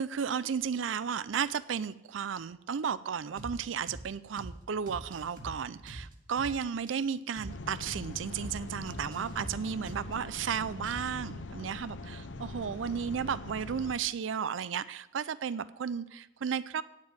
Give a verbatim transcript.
คือเอาจริงๆแล้วอะน่าจะเป็นความต้องบอกก่อนว่าบางทีอาจจะเป็นความกลัวของเราก่อนก็ยังไม่ได้มีการตัดสินจริงๆจังๆแต่ว่าอาจจะมีเหมือนแบบว่าแซวบ้างแบบเนี้ยค่ะแบบโอ้โฮวันนี้เนี่ยแบบวัยรุ่นมาเชียวอะไรเงี้ยก็จะเป็นแบบคนคนในครอบ